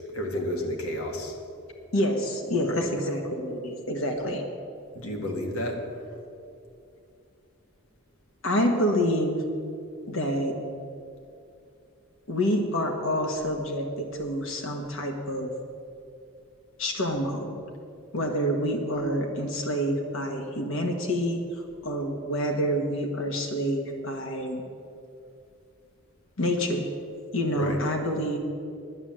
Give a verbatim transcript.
Everything goes into chaos. Yes, yes, right. That's exactly what it is. Exactly. Do you believe that? I believe that we are all subjected to some type of stronghold, whether we are enslaved by humanity or whether we are enslaved by nature. You know, right. I believe